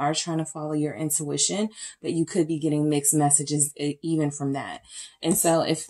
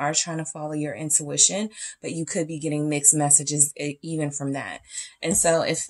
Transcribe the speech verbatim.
are trying to follow your intuition, but you could be getting mixed messages even from that. And so if